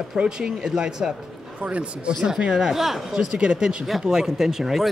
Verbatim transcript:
approaching, it lights up. For instance. Or something yeah. like that. Yeah, just to get attention. Yeah, People for, like attention, right?